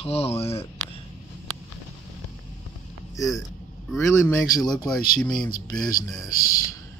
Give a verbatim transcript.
Oh, it, it really makes it look like she means business.